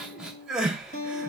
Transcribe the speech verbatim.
(no speech)